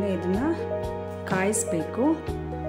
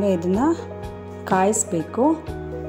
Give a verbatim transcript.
ಇದನ್ನ ಕಾಯಿಸಬೇಕು.